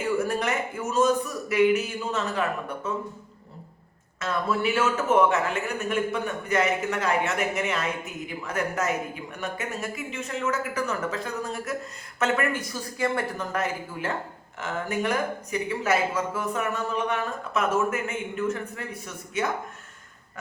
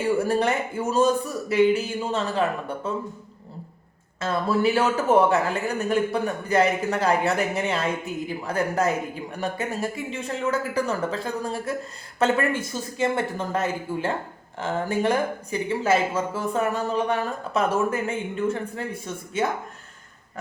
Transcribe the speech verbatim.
നിങ്ങളെ universe guide ചെയ്യുന്നു എന്നാണ് കാണുന്നത്. അപ്പം മുന്നിലോട്ട് പോകാൻ, അല്ലെങ്കിൽ നിങ്ങളിപ്പം വിചാരിക്കുന്ന കാര്യം അതെങ്ങനെയായിത്തീരും, അതെന്തായിരിക്കും എന്നൊക്കെ നിങ്ങൾക്ക് ഇൻറ്റ്യൂഷനിലൂടെ കിട്ടുന്നുണ്ട്. പക്ഷെ അത് നിങ്ങൾക്ക് പലപ്പോഴും വിശ്വസിക്കാൻ പറ്റുന്നുണ്ടായിരിക്കില്ല. നിങ്ങൾ ശരിക്കും ലൈറ്റ് വർക്കേഴ്സ് ആണെന്നുള്ളതാണ്. അപ്പം അതുകൊണ്ട് തന്നെ ഇൻറ്റ്യൂഷൻസിനെ വിശ്വസിക്കുക.